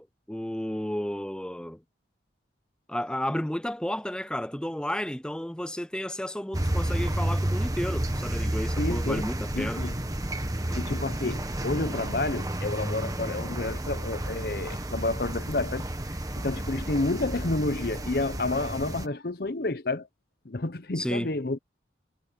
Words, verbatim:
O... a- abre muita porta, né, cara? Tudo online, então você tem acesso ao mundo, você consegue falar com o mundo inteiro, sabendo inglês, essa porra vale muito a pena. E tipo assim, onde eu trabalho é o laboratório, é o melhor tra- é, laboratório da cidade, sabe? Então, tipo, eles têm muita tecnologia e a, a, maior, a maior parte das coisas são em inglês, sabe? Então tu tem que Sim. saber.